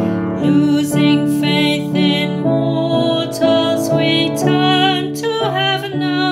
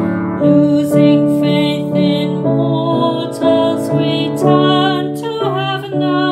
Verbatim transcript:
Losing faith in mortals, we turn to heaven now.